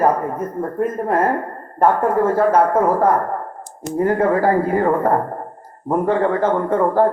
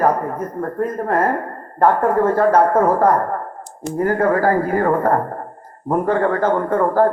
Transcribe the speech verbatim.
जाते हैं। जिस फील्ड में डॉक्टर का बेटा डॉक्टर होता है, इंजीनियर का बेटा इंजीनियर होता है, बुनकर का बेटा बुनकर होता है,